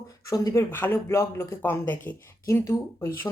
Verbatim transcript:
সন্দীপের ভালো ব্লগ লোকে কম দেখে, কিন্তু ওই